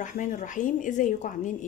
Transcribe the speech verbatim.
الرحمن الرحيم. ازيكم عاملين ايه؟